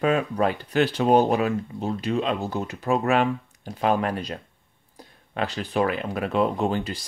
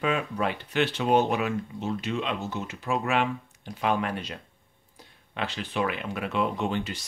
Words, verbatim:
Per, right, first of all, what I will do, I will go to Program and File Manager. Actually, sorry, I'm gonna go, go into